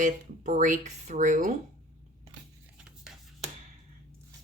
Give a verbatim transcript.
with breakthrough.